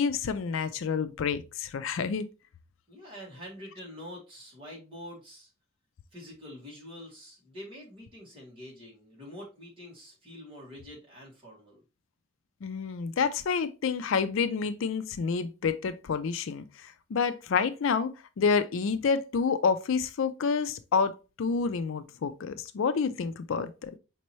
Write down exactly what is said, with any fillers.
Give some natural breaks, right? Yeah, and handwritten notes, whiteboards, physical visuals, they made meetings engaging. Remote meetings feel more rigid and formal. Mm, that's why I think hybrid meetings need better polishing. But right now, they are either too office focused or too remote focused. What do you think about that?